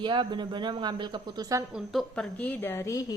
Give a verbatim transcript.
dia benar-benar mengambil keputusan untuk pergi dari